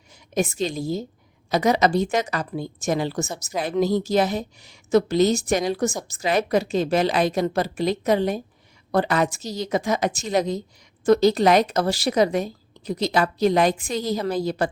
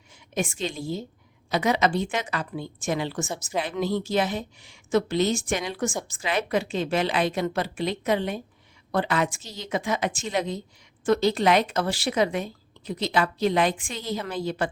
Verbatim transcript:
इसके लिए अगर अभी तक आपने चैनल को सब्सक्राइब नहीं किया है तो प्लीज़ चैनल को सब्सक्राइब करके बेल आइकन पर क्लिक कर लें और आज की ये कथा अच्छी लगे तो एक लाइक अवश्य कर दें, क्योंकि आपके लाइक से ही हमें ये पता